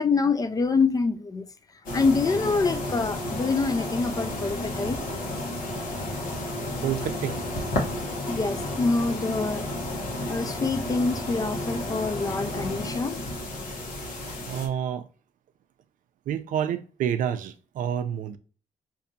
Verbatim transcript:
But now everyone can do this. And do you know like uh, do you know anything about Kolkata? Kolkata. Yes, no, the uh, sweet things we offer for Lord Ganesha. Uh, we call it pedas or moon.